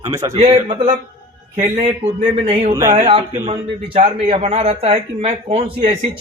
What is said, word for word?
हमेशा से ये मतलब खेलने कूदने में नहीं होता है, आपके मन में विचार में यह बना रहता है कि मैं कौन सी ऐसी